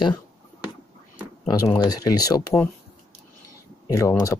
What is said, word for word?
ya. Vamos a mover el hisopo y lo vamos a